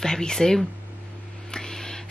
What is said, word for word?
very soon.